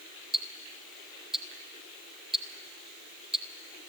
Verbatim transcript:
(no speech)